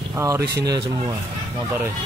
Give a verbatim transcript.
orisinil semua motornya.